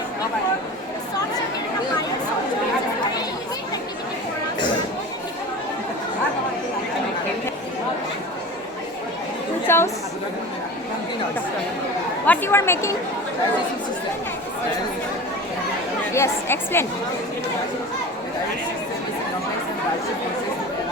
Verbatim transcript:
What you are making? Yes, explain.